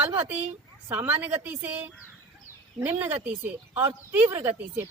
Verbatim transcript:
भांति सामान्य गति से, निम्न गति से और तीव्र गति से